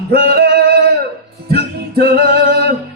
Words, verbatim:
เพลอถึงเธอ